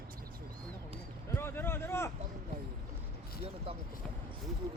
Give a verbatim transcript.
내려와 내려와 내려와. 뒤에는 따먹고 무슨 소리.